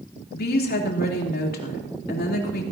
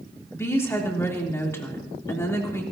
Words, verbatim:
Bees had them ready in no time, and then the queen